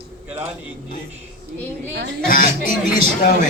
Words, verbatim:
Kailangan English. English. Ah, English daw eh.